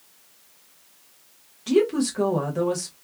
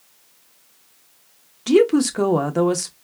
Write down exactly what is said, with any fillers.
Dia Puskoa, though a